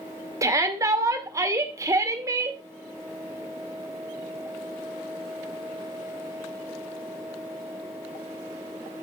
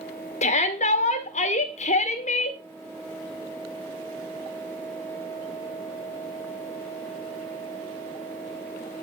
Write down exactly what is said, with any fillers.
Ten dollars? Are you kidding me?